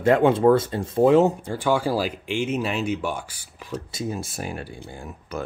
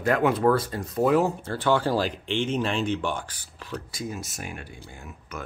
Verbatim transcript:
That one's worth in foil, they're talking like eighty, ninety bucks. Pretty insanity, man. But